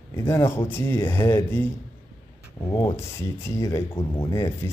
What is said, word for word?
اذا اخوتي هادي ووت سيتي غيكون منافس